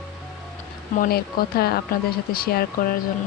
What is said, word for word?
মনের কথা আপনাদের সাথে শেয়ার করার জন্য।